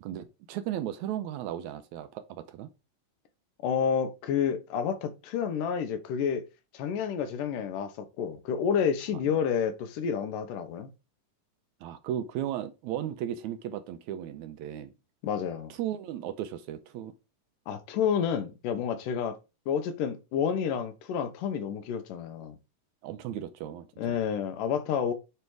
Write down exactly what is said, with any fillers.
근데 최근에 뭐 새로운 거 하나 나오지 않았어요? 아파, 아바타가? 어, 그 아바타 투였나? 이제 그게 작년인가 재작년에 나왔었고 그 올해 아, 십이 월에 또 쓰리 나온다 하더라고요. 아, 그, 그 영화 원 되게 재밌게 봤던 기억은 있는데 맞아요. 투는 어떠셨어요? 투? 아, 투는 그냥 뭔가 제가 어쨌든 원이랑 투랑 텀이 너무 길었잖아요. 엄청 길었죠, 진짜. 예, 아바타